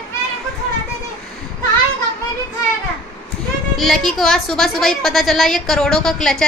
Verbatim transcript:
मेरे को थोड़ा दे दे। खाएगा, मैं नहीं खाएगा। लकी को आज सुबह सुबह ही पता चला ये करोड़ों का क्लच है।